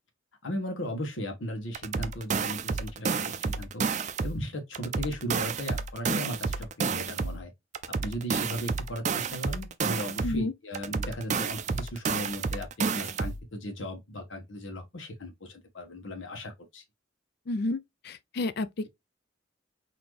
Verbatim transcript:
আমি মনে করি অবশ্যই আপনার যে সিদ্ধান্তগুলো নিয়েছেন সেটা সঠিক সিদ্ধান্ত এবং সেটা ছোট থেকে শুরু করাটাই করাটাই আমার কাছে সবথেকে বেটার মনে হয়। আপনি যদি সেভাবে একটু করার চেষ্টা করেন তাহলে হু, অবশ্যই হু। আ দেখা যাচ্ছে অল্প কিছু সময়ের মধ্যে আপনি আপনার কাঙ্ক্ষিত যে জব বা কাঙ্ক্ষিত যে লক্ষ্য সেখানে পৌঁছাতে পারবেন বলে আমি আশা করছি। হু, হু। হ্যাঁ, আপনি